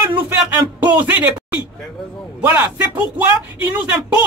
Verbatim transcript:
nous faire imposer des prix. Voilà, c'est pourquoi ils nous imposent.